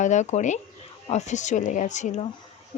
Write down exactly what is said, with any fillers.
খাওয়া দাওয়া করে অফিস চলে গেছিলো।